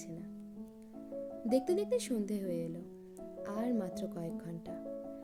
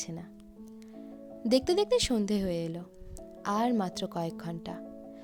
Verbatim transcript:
লাগছে না। দেখতে দেখতে সন্ধে হয়ে এলো, আর মাত্র কয়েক ঘন্টা।